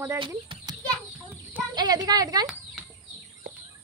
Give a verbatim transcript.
আমাদের একদিন এই এদিকে এদিকে